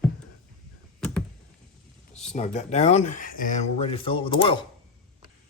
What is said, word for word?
Snug that down, and we're ready to fill it with oil.